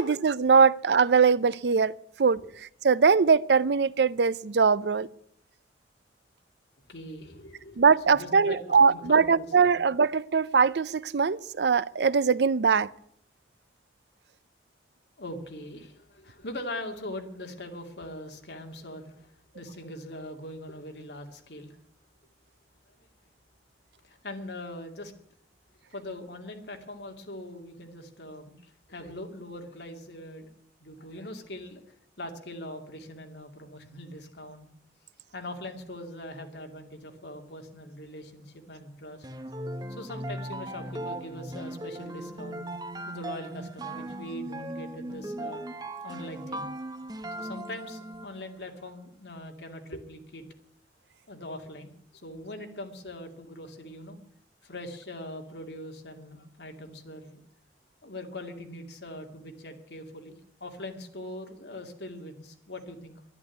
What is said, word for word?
this is not available here, food. So then they terminated this job role. Okay. But So this after, is type of uh, things but happens. after, uh, but after five to six months, uh, it is again back. Okay. Because I also heard this type of uh, scams or this thing is uh, going on a very large scale. And uh, just for the online platform also, we can just uh, have low, lower price uh, due to you know scale, large scale operation and uh, promotional discount. And offline stores uh, have the advantage of uh, personal relationship and trust. So sometimes you know shopkeeper give us a special discount to the loyal customer, which we don't get in this uh, online thing. So sometimes online platform uh, cannot replicate uh, the offline. So when it comes uh, to grocery, you know, fresh uh, produce and items where where quality needs uh, to be checked carefully. Offline store uh, still wins. What do you think?